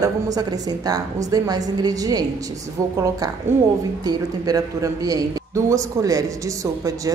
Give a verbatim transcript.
Agora vamos acrescentar os demais ingredientes. Vou colocar um ovo inteiro, temperatura ambiente, duas colheres de sopa de